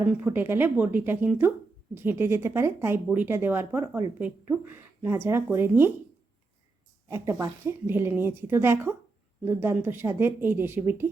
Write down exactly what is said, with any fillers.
কারণ ফুটে গেলে বড়িটা কিন্তু ঘেঁটে যেতে পারে, তাই বড়িটা দেওয়ার পর অল্প একটু নাড়াচাড়া করে নিয়ে একটা পাত্রে ঢেলে নিয়েছি। তো দেখো দুর্দান্ত স্বাদের এই রেসিপিটি